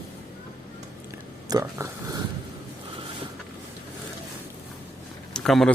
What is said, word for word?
Так. Камера